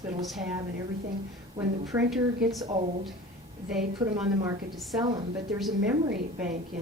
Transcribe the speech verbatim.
hospitals have and everything. When the printer gets old, they put them on the market to sell them, but there's a memory bank in